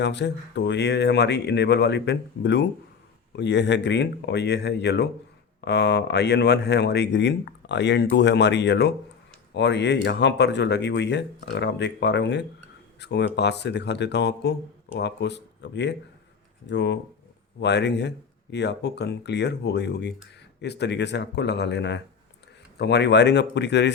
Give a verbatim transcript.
यहाँ से। तो ये है हमारी इनेबल वाली पिन ब्लू, ये है ग्रीन और ये है येलो। आई एन वन है हमारी ग्रीन, आई एन टू है हमारी येलो और ये यहाँ पर जो लगी हुई है, अगर आप देख पा रहे होंगे, इसको मैं पास से दिखा देता हूँ आपको। तो आपको अब ये जो वायरिंग है ये आपको कन क्लियर हो गई होगी। इस तरीके से आपको लगा लेना है। तो हमारी वायरिंग अब पूरी तरह